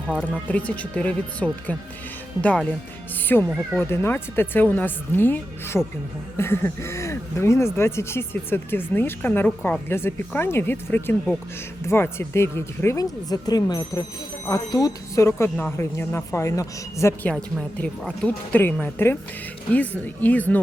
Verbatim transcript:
гарна, тридцять чотири відсотки. Далі, з сьомого по одинадцяте це у нас дні шопінгу. Мінус двадцять шість відсотків знижка на рукав для запікання від Freaking Bok. двадцять дев'ять гривень за три метри. А тут сорок одна гривня на файно за п'ять метрів. А тут три метри. І, і знову